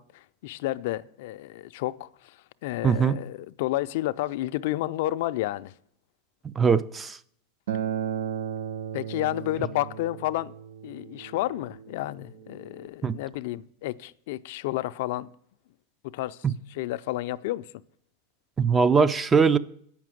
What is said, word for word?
işler de e, çok. E, Hı hı. dolayısıyla tabii ilgi duyman normal yani. Evet. Peki yani böyle baktığın falan e, iş var mı? Yani e, Hı. ne bileyim ek ek iş olarak falan bu tarz şeyler falan yapıyor musun? Valla şöyle